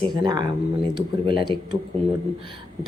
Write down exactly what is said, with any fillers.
এখানে মানে দুপুরবেলার একটু কুমড়ো